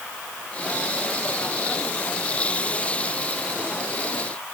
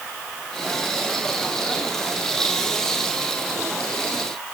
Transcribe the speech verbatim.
(no speech)